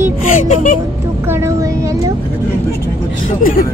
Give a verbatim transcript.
করা হয়ে গেল।